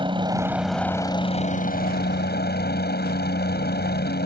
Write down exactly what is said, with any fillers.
(no speech)